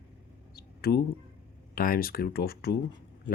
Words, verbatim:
two times square root of two